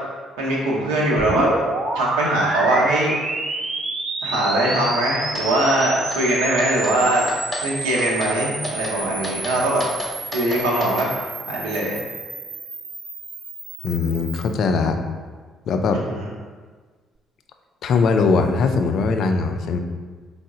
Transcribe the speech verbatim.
มันมีกลุ่มเพื่อนอยู่แล้วว่าทักไปหาเขาว่าให้หาอะไรทำไหมหรือว่าคุยกันได้ไหมหรือว่าเล่นเกมกันไหมอะไรประมาณนี้แล้วก็แบบอยู่ดีความหวังก็หายไปเลยอืมเข้าใจละแล้วแบบทางวาโลอ่ะถ้าสมมติว่าเวลาเหงาใช่ไหม